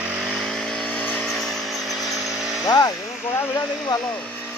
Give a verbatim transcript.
ବାସ୍ ଗୋଳା ଭିଡ଼ା ଦେଇକି ଭଲ